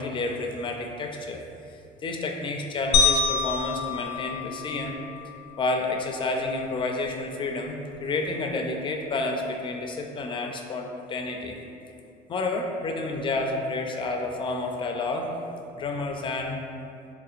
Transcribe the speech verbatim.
affiliate prismatic texture. These techniques challenges performance to maintain precision while exercising improvisational freedom, creating a delicate balance between discipline and spontaneity. Moreover, rhythm in jazz operates as a form of dialogue. Drummers and